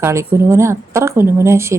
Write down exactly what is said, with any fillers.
കളി കുനുകുന അത്ര കുനുകുന ശരി